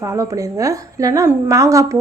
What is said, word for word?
Follow பண்ணிடுங்க. இல்லைன்னா மாங்காய் போ